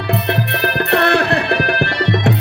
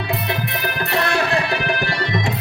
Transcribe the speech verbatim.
(no speech)